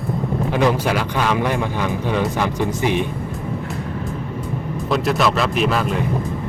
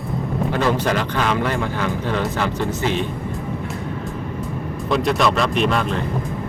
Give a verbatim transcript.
พนมสารคามไล่มาทางถนนสามศูนย์สี่คนจะตอบรับดีมากเลย